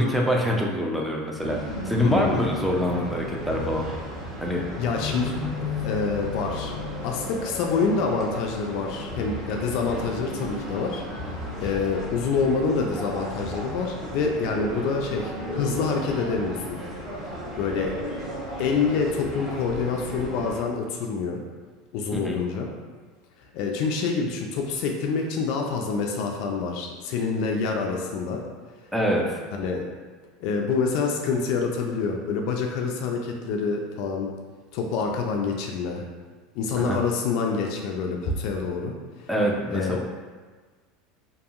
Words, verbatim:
İlk yaparken çok zorlanıyorum mesela. Senin var mı böyle zorlandığın hareketler falan? Hani... Ya şimdi e, var. Aslında kısa boyun da avantajları var. Hem ya dezavantajları tabii ki de var. E, uzun olmanın da dezavantajları var. Ve yani bu da şey, hızlı hareket edemiyorsun. Böyle elle topun koordinasyonu bazen oturmuyor uzun olunca. E, çünkü şey gibi düşün, topu sektirmek için daha fazla mesafen var seninle yer arasında. Evet. Hani e, bu mesela sıkıntı yaratabiliyor. Böyle bacak arası hareketleri falan, topu arkadan geçirme, insanlar arasından geçme böyle potaya doğru. Evet mesela. E,